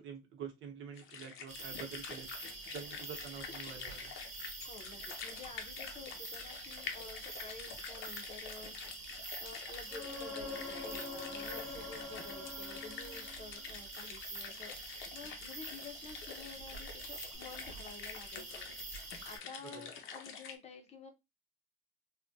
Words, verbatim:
इम गोष्टी इम्प्लिमेंट केल्या किंवा काय बदल केलेत, ज्याने तुझा तणाव कमी व्हायला लागला? हो, नक्कीच. म्हणजे आधी कसं होत होतं ना, की अ, सकाळी उठल्यानंतर अ, अ, लगेच मोबाईल बघायचं, मेसेजेस बघायचे, म्हणजे न्यूज बघ अ, पाहायची असं. मग म्हणजे दिवस ना सुरू होण्याआधी असं मन धावायला लागायचं. आता बरोबर. अ, म्हणजे म्हणता येईल की मग